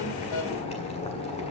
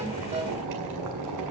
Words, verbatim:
(no speech)